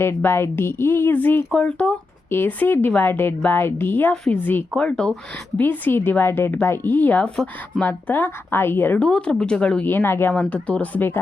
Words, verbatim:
by dE is equal to A C divided by D F is equal to B C divided by E F. ಮತ್ತು ಆ ಎರಡೂ ತ್ರಿಭುಜಗಳು ಏನಾಗ್ಯಾವಂತ ತೋರಿಸ್ಬೇಕಾ